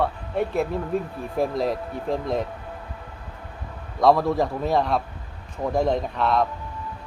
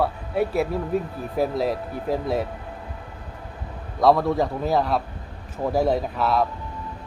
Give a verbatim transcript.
ไอ้เกมนี้มันวิ่งกี่เฟรมเรทกี่เฟรมเรทเรามาดูจากตรงนี้ครับโชว์ได้เลยนะครับ